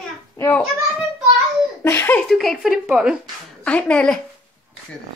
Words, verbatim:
Jo. Jeg vil have min bolle. Nej, du kan ikke få din bolle. Ej, Malle.